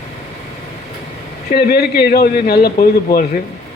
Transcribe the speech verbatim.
சில பேருக்கு ஏதாவது நல்ல பொழுது போகிறது,